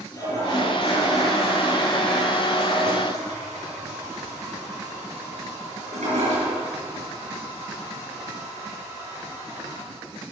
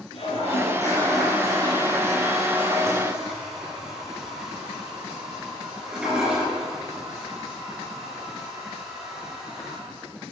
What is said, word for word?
(no speech)